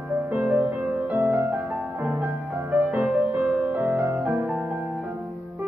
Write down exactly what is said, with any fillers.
(no speech)